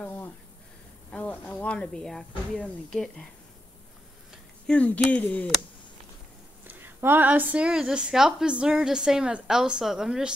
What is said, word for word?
I want, I, I want to be active. He doesn't get it. He doesn't get it. Well, I'm serious. The scalp is literally the same as Elsa. I'm just